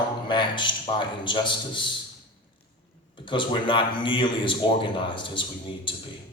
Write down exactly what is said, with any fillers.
outmatched by injustice because we're not nearly as organized as we need to be.